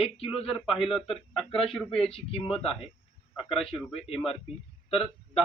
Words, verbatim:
एक किलो जर पाहिलं तर अकराशे रुपये याची किंमत आहे, अकराशे रुपये एम आर पी. तर